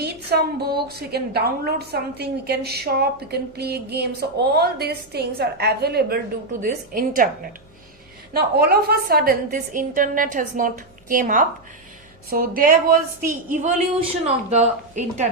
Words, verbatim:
read some books, we can download something, we can shop, we can play games. So all these things are available due to this internet. Now all of a sudden this internet has not came up. So there was the evolution of the internet.